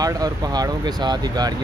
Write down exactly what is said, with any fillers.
और पहाड़ों के साथ ही गाड़ियाँ